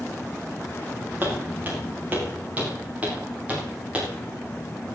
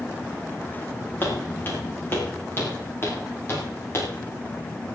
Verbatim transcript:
(no speech)